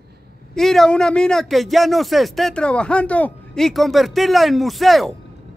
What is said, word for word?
ir a una mina que ya no se esté trabajando y convertirla en museo.